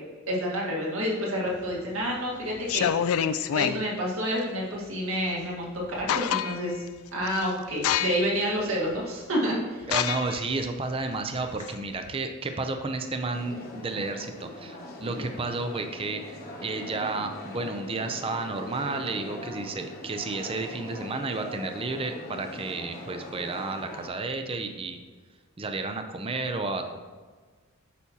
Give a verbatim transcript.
están al revés, ¿no? Y después al rato dicen, ah, no, fíjate que Shovel hitting swing. Esto me pasó y al final pues sí me, me montó cachos, entonces, ah, ok, de ahí venían los celos, ¿no? No, sí, eso pasa demasiado porque mira, ¿qué, qué pasó con este man del ejército? Lo que pasó fue que ella, bueno, un día estaba normal, le dijo que si, se, que si ese fin de semana iba a tener libre para que pues fuera a la casa de ella y, y, y salieran a comer o a